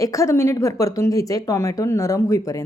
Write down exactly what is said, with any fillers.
एखादं मिनिटभर परतून घ्यायचे टोमॅटो नरम होईपर्यंत.